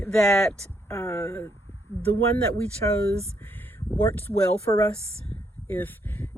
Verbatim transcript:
that uh, the one that we chose works well for us. If